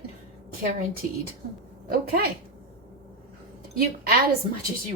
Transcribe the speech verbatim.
Guaranteed. Okay. You add as much as you